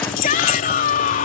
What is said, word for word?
Got him!